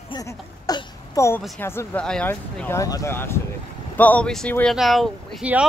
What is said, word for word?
Bob has hasn't, but hey, there you no, go. I don't actually. But obviously we are now here.